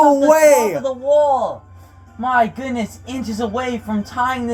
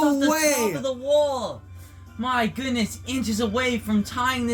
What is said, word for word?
away. The top of the wall. My goodness, inches away from tying this.